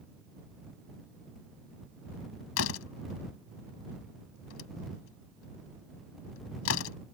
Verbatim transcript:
(no speech)